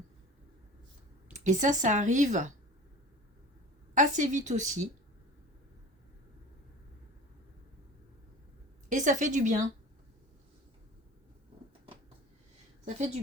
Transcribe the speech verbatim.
Et ça, ça arrive assez vite aussi. Et ça fait du bien. Ça fait du